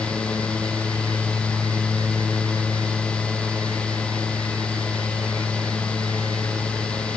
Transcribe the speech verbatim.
(no speech)